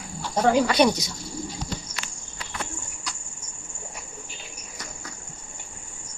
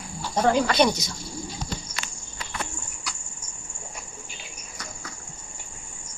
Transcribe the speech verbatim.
তারপর আমি মাখিয়ে নিচ্ছি সব।